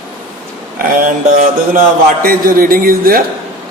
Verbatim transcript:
and uh, there is a wattage reading is there.